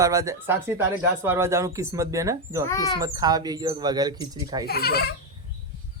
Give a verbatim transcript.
સાક્ષી તારે ઘાસ વારવા જવાનું કિસ્મત બેન જો કિસ્મત ખાવા બે ગયો વગર ખીચડી ખાઈ થઈ જો